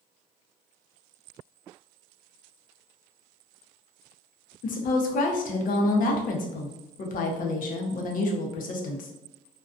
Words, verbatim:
Suppose Christ had gone on that principle, replied Felicia with unusual persistence.